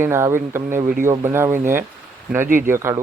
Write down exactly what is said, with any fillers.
આવીને તમને વિડીયો બનાવીને નદી દેખાડું।